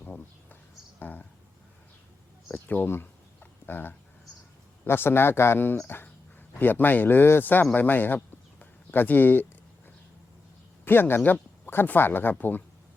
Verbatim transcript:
ผมกระโจมลักษณะการเปียดไม้หรือแซมใบไม้ครับกะที่เพียงกันครับขั้นฝาดแหละครับผม